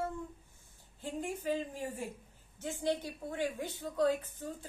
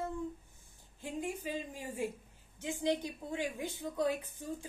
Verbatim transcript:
Hindi film music जिसने कि पूरे विश्व को एक सूत्र